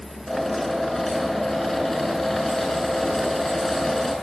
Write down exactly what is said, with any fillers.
(no speech)